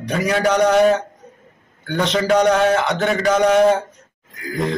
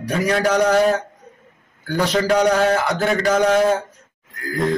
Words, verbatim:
धनिया डाला है, लहसुन डाला है, अदरक डाला है,